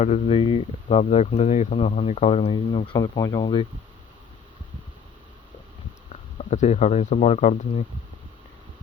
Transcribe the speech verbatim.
ਸਾਡੇ ਲਈ ਲਾਭਦਾਇਕ ਹੁੰਦੇ ਨੇ, ਸਾਨੂੰ ਹਾਨੀਕਾਰਕ ਨਹੀਂ ਨੁਕਸਾਨ ਪਹੁੰਚਾਉਂਦੇ ਅਤੇ ਹੜ੍ਹਾਂ ਦੀ ਸੰਭਾਲ ਕਰਦੇ ਨੇ।